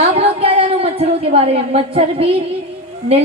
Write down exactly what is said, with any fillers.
आप लोग क्या जानो मच्छरों के बारे में। मच्छर भी